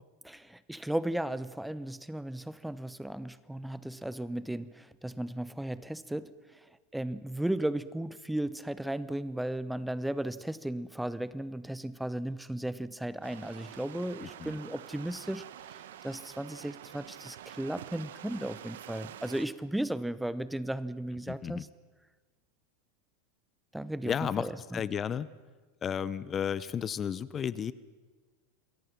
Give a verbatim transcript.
Ich glaube ja, also vor allem das Thema mit dem Soft Launch, was du da angesprochen hattest, also mit den dass man das mal vorher testet, ähm, würde, glaube ich, gut viel Zeit reinbringen, weil man dann selber das Testing-Phase wegnimmt und Testing-Phase nimmt schon sehr viel Zeit ein. Also, ich glaube, ich bin optimistisch, dass zwanzig sechsundzwanzig das klappen könnte auf jeden Fall. Also, ich probiere es auf jeden Fall mit den Sachen, die du mir gesagt Mhm. hast. Danke dir auf Ja, jeden Fall mach das erst mal. sehr gerne. Ähm, äh, ich finde das 'ne super Idee.